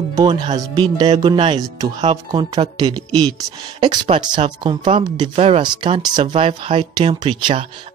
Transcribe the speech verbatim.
bone has been diagnosed to have contracted it. Experts have confirmed the virus can't survive high temperature